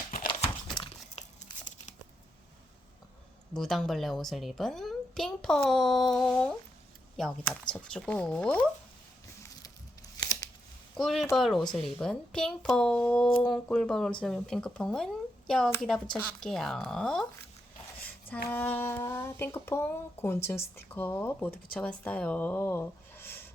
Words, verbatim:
무당벌레 옷을 입은 핑퐁 여기다 붙여주고, 꿀벌 옷을 입은 핑퐁 꿀벌 옷을 입은 핑크퐁은 여기다 붙여줄게요. 자, 핑크퐁 곤충 스티커 모두 붙여봤어요.